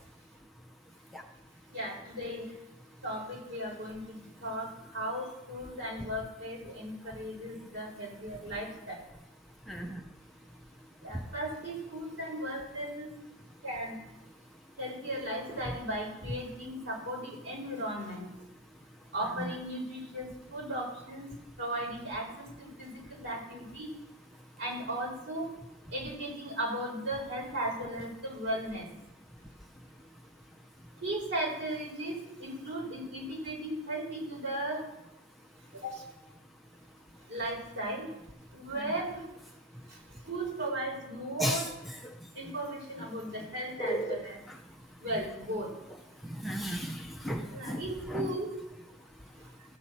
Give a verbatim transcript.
Yeah. Yeah, today's topic we are going to talk how schools and workplace encourages the healthier lifestyle. Yeah, firstly, schools and workplaces can healthier lifestyle by creating supportive environments, offering nutritious food options, providing access to physical activity, and also educating about the health as well as the wellness. Key strategies include in integrating health into the lifestyle, where schools provides more information about the health as well as wealth both. Uh, in schools,